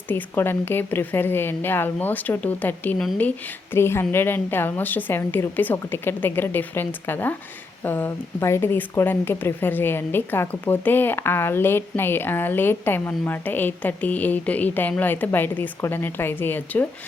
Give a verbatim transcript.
తీసుకోవడానికే prefer చేయండి. Almost two thirty నుండి three hundred అంటే ఆల్మోస్ట్ సెవెంటీ రూపీస్ ఒక టికెట్ దగ్గర డిఫరెన్స్ కదా. బయట తీసుకోవడానికే ప్రిఫర్ చేయండి. కాకపోతే లేట్ నై లేట్ టైం అనమాట, ఎయిట్ థర్టీ ఎయిట్ ఈ టైంలో అయితే బయట తీసుకోవడానికి ట్రై చేయొచ్చు.